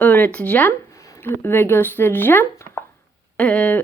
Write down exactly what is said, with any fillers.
öğreteceğim ve göstereceğim. Ee,